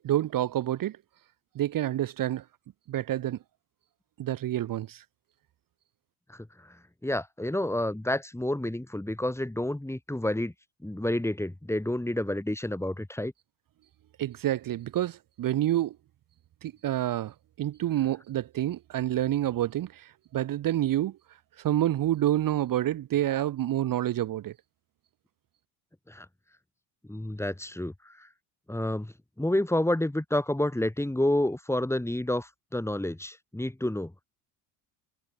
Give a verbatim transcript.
don't talk about it, they can understand better than the real ones. Yeah, you know, uh, that's more meaningful because they don't need to valid validate it. They don't need a validation about it, right? Exactly, because when you th- uh, into mo- the thing and learning about thing better than you, someone who don't know about it, they have more knowledge about it. Mm, that's true. Um, moving forward, if we talk about letting go for the need of the knowledge, need to know.